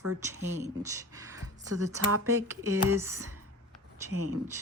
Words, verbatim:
for change. So the topic is change.